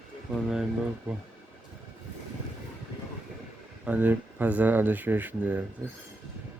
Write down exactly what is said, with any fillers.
Online bak. Hani pazar alışverişinde yaptık.